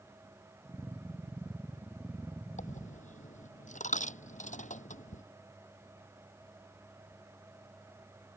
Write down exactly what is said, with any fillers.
(no speech)